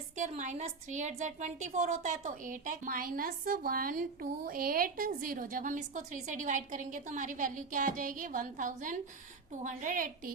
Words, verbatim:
Square minus three eight जा twenty four होता है, तो eight x minus one two eight zero. जब हम इसको थ्री से डिवाइड करेंगे तो हमारी वैल्यू क्या आ जाएगी, one thousand two hundred eighty.